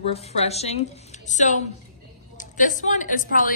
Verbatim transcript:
refreshing. So this one is probably